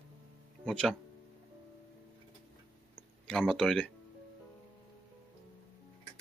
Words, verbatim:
もちゃん頑張っといで。